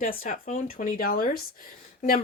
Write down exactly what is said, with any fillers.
desktop phone, twenty dollars. Number